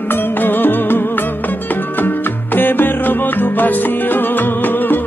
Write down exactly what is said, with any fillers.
que me robó tu pasión.